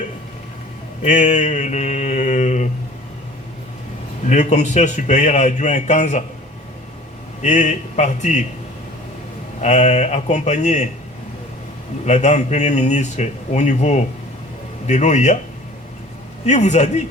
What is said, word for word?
et le, le commissaire supérieur adjoint Kanza est parti euh, accompagner la dame Premier ministre au niveau de l'O I A, il vous a dit